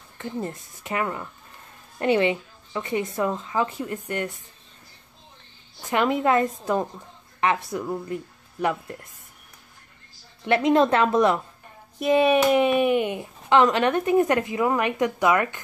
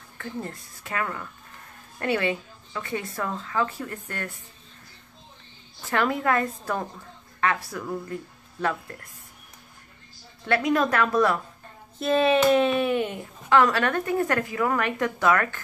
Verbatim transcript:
Goodness, this camera. Anyway, okay, so how cute is this? Tell me you guys don't absolutely love this. Let me know down below. Yay! Um, another thing is that if you don't like the dark